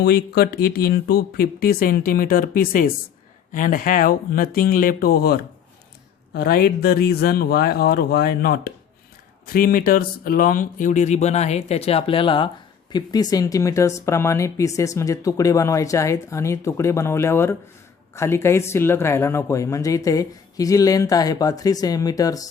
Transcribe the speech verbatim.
We cut it into fifty centimeter pieces and have nothing left over. Write the reason why or why not. Three metres long एवढी ribbon आहे, त्याचे आपल्याला fifty centimetres प्रमाणे pieces म्हणजे तुकडे बनवायचे आहेत आणि तुकडे बनवल्यावर खाली काहीच शिल्लक राहायला नको आहे. म्हणजे इथे ही जी लेंथ आहे पा थ्री मीटर्स